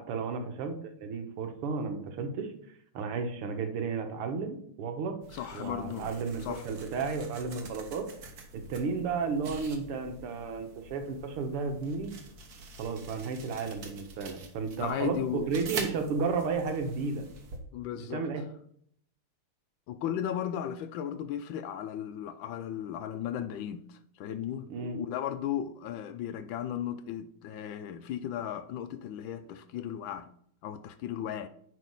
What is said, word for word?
حتى لو انا فشلت ان دي فرصه، انا ما فشلتش، انا عايش، انا جاي الدنيا هنا اتعلم واغلط صح برضو واتعلم من صح الفشل بتاعي واتعلم من الغلطات. التانيين بقى اللي هو ان انت انت انت شايف الفشل ده يا زميلي خلاص بقى نهايه العالم بالنسبه لك، فانت خلاص عادي و... اوريدي انت بتجرب اي حاجه جديده، مش بتعمل بالظبط. اي. وكل ده برضو على فكرة برضو بيفرق على ال... على ال... على المدى البعيد، فاهمني؟ و- وده امم برضو آه، بيرجعنا لنقطة آه، في كده نقطة اللي هي التفكير الواعي أو التفكير الواعي.